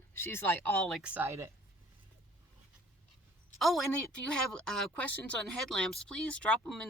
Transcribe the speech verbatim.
She's like all excited. Oh, and if you have uh, questions on headlamps, please drop them in